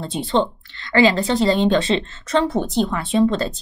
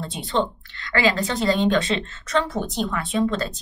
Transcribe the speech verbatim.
的举措。而两个消息来源表示，川普计划宣布的